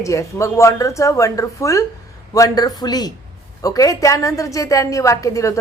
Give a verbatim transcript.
Yes, मग वंडरचं wonderful, wonderfully. Okay, त्यानंतर जे त्यांनी वाक्य दिलं होतं